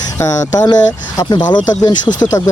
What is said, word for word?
তাহলে আপনি ভালো থাকবেন, সুস্থ থাকবেন।